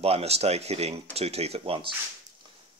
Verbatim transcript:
by mistake hitting two teeth at once.